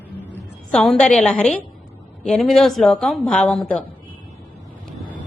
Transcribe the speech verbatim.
సౌందర్యలహరి ఎనిమిదవ శ్లోకం భావముతో.